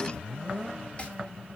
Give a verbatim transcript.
(no speech)